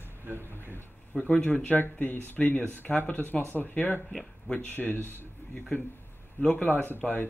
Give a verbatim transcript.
Yeah, okay. We're going to inject the splenius capitis muscle here, yep. which is, you can localize it by